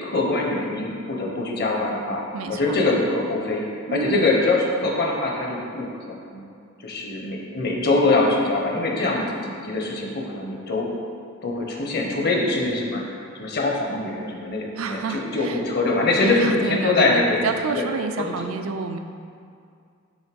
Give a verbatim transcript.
客观原因不得不去加班的话，我觉得这个无可厚非。而且这个只要是客观的话，它就不可能就是每每周都要去加班，因为这样子紧急的事情不可能每周都会出现，除非你是那什么什么消防员什么那种救救护车对吧？那些是每天都在这个比较特殊的一些行业就。